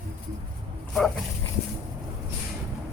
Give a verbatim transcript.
(no speech)